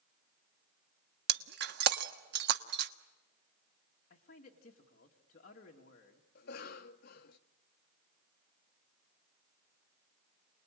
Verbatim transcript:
I find it difficult to utter in words